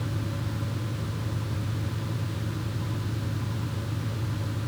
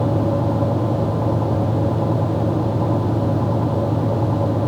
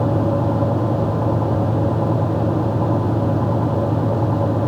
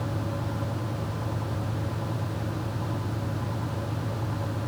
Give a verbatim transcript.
(no speech)